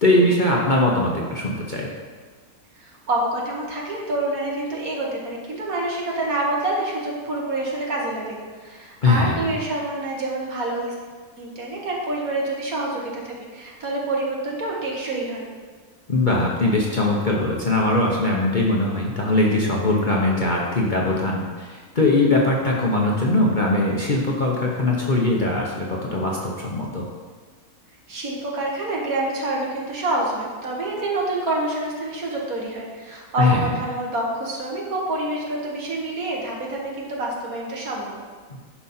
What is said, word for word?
তো এই বিষয়ে আপনার মতামত একটু শুনতে চাই। অবকাঠামো থাকলে তরুণেরা কিন্তু এগোতে পারে, কিন্তু মানসিকতা না বদলালে সুযোগ পুরোপুরি আসলে কাজে লাগে না। আর হ্যাঁ। দুইয়ের সমন্বয়, যেমন ভালো ইস- ইন্টারনেট আর পরিবারের যদি সহযোগিতা থাকে, তাহলে পরিবর্তনটাও টেকসই হয়। বাহ! আপনি বেশ চমৎকার বলেছেন। আমারও আসলে এমনটাই মনে হয়। তাহলে এই যে শহর গ্রামের যে আর্থিক ব্যবধান, তো এই ব্যাপারটা কমানোর জন্য গ্রামে শিল্প কলকারখানা ছড়িয়ে দেওয়া আসলে কতটা বাস্তবসম্মত? শিল্প কারখানা গ্রামে ছড়ানো কিন্তু সহজ নয়, তবে এতে নতুন কর্মসংস্থানের সুযোগ তৈরি হয়। হ্যাঁ। অবকাঠামো, দক্ষ শ্রমিক ও পরিবেশগত বিষয় মিলিয়ে ধাপে ধাপে কিন্তু বাস্তবায়নটা সম্ভব।